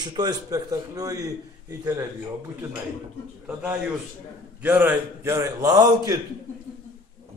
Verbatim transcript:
Šitoj spektakliu į, į televiziją, būtinai. Tada jūs gerai, gerai, laukit,